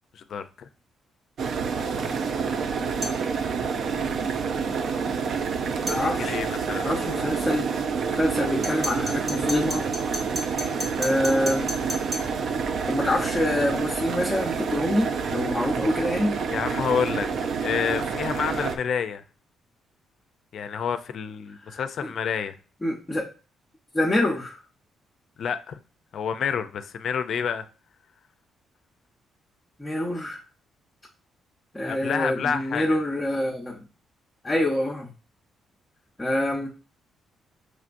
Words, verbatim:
Ждалка. معرفش معرفش مسلسل مسلسل بيتكلم عن حاجات مظلمة. أه... ما تعرفش ممثلين مثلا ممكن تقولهم لي لو معروف أوي كده يعني؟ يا عم هقول لك، آه، فيها معنى المراية. يعني هو في المسلسل مراية. ذا ذا ميرور. لا، هو ميرور، بس ميرور ايه بقى؟ ميرور قبلها آه... قبلها حاجة. ميرور آه... أيوه آم،